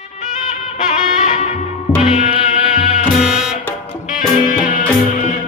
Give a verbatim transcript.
(no speech)